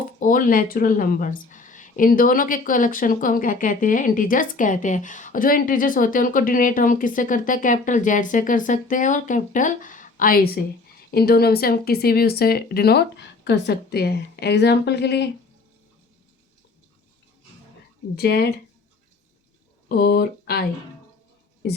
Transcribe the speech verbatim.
All natural numbers. इन दोनों के collection को हम क्या कहते हैं, इंटीजर्स कहते हैं। और जो इंटीजर्स होते हैं उनको डिनोट हम किससे करते हैं, कैपिटल जेड से कर सकते हैं और कैपिटल आई से। इन दोनों में से हम किसी भी उससे डिनोट कर सकते हैं। एग्जाम्पल के लिए जेड और आई